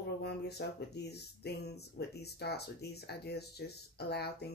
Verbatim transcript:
overwhelm yourself with these things, with these thoughts, with these ideas. Just allow things